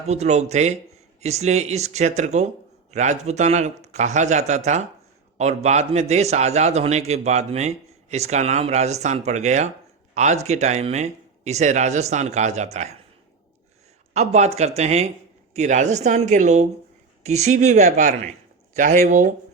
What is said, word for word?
राजपूत लोग थे, इसलिए इस क्षेत्र को राजपूताना कहा जाता था और बाद में देश आज़ाद होने के बाद में इसका नाम राजस्थान पड़ गया। आज के टाइम में इसे राजस्थान कहा जाता है। अब बात करते हैं कि राजस्थान के लोग किसी भी व्यापार में, चाहे वो